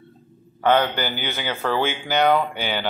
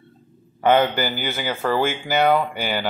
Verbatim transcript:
I've been using it for a week now, and